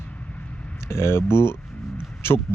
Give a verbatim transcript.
E, bu çok